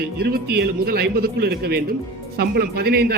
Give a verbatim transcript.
இருபத்தி ஏழு முதல் ஐம்பதுக்குள் இருக்க வேண்டும். சம்பளம் பதினைந்து